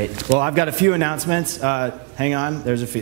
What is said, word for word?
Well, I've got a few announcements. Uh, hang on, there's a few.